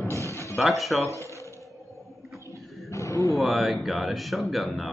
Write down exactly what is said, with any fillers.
Back shot. Ooh, I got a shotgun now.